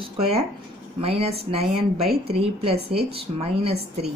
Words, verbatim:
square minus nine by three plus h minus three.